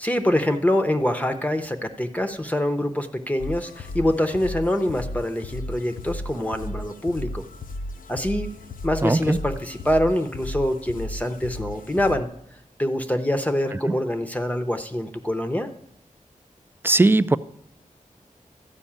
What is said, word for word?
Sí, por ejemplo, en Oaxaca y Zacatecas usaron grupos pequeños y votaciones anónimas para elegir proyectos como alumbrado público. Así, más Ah, ok. vecinos participaron, incluso quienes antes no opinaban. ¿Te gustaría saber cómo Ujú. organizar algo así en tu colonia? Sí, por